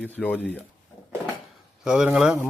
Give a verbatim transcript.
ഈ സ്ലോ ചെയ്യാം. സഹോദരങ്ങളെ,